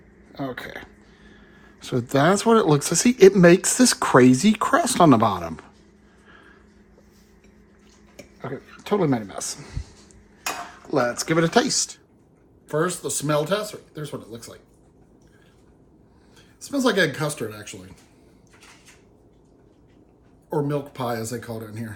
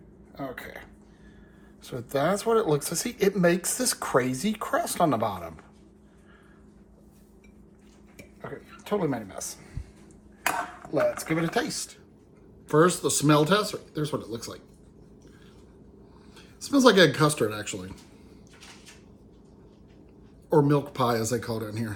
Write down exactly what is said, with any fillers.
Okay. So that's what it looks like. See, it makes this crazy crest on the bottom. Okay, totally made a mess. Let's give it a taste. First, the smell test. There's what it looks like. It smells like egg custard, actually. Or milk pie, as they call it in here.